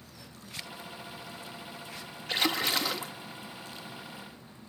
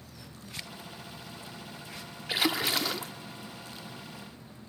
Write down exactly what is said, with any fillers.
(no speech)